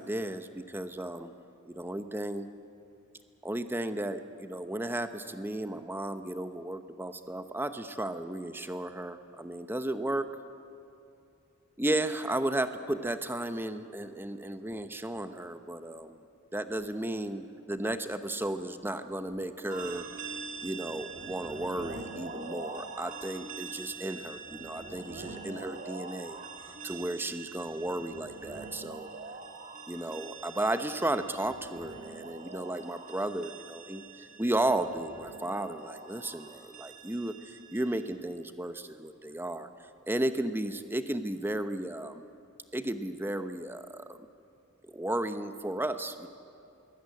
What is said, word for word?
Theirs, because um, you know, only thing, only thing that, you know, when it happens to me and my mom get overworked about stuff, I just try to reassure her. I mean, does it work? Yeah, I would have to put that time in in, in, in reassuring her, but um, that doesn't mean the next episode is not going to make her, you know, want to worry even more. I think it's just in her, you know, I think it's just in her D N A to where she's going to worry like that. So, you know, but I just try to talk to her, man. And, you know, like my brother, you know, he, we all do, my father, like, listen, man, like you, you're making things worse than what they are. And it can be, it can be very, um, it can be very uh, worrying for us.